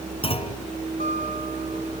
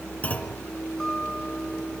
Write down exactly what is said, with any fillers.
(no speech)